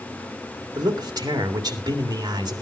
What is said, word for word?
The look of terror which had been in the eyes of